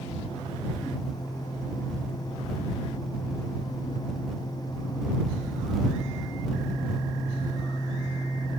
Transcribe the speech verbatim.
(no speech)